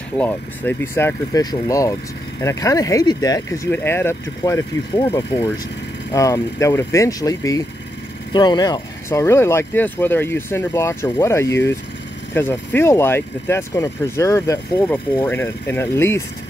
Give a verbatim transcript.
logs. They'd be sacrificial logs. And I kind of hated that because you would add up to quite a few four by fours um, that would eventually be thrown out. So I really like this, whether I use cinder blocks or what I use, because I feel like that that's going to preserve that four by four and, and at least